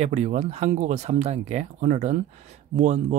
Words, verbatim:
에브리원 한국어 삼 단계. 오늘은 무엇 무엇